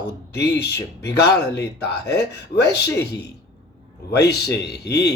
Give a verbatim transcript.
उद्देश्य बिगाड़ लेता है, वैसे ही वैसे ही